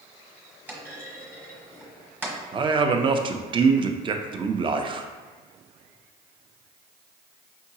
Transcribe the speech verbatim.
I have enough to do to get through life.